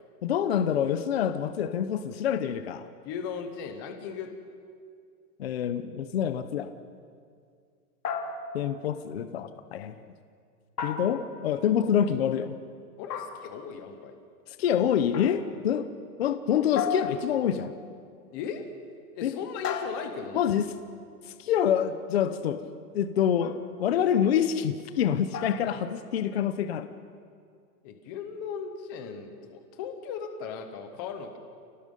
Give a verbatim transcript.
どうなんだろう、吉野家と松屋店舗数調べてみるか。牛丼チェーンランキング。えー、吉野家松屋。店舗数と、はいはい。すると、あ、店舗数ランキングあるよ。俺好き家多いやんかい。好き家多い？えな、な、本当だ、好き家が一番多いじゃん。ええ、そんな印象ないけど。マジ好き家、じゃあちょっと、えっと、我々無意識に好き家を視界から外している可能性がある。え、牛丼チェーン、東京だったらなんか変わるのか